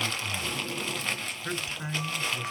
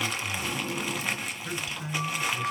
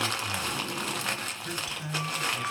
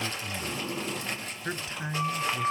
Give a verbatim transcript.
Third time.